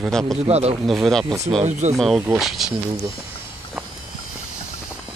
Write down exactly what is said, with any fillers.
Nowy raport, nowy raport ma, ma ogłosić niedługo.